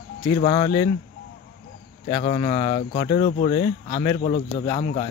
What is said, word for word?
তীর বানালেন। এখন ঘটের উপরে আমের পলক দিতে হবে, আম গাছ।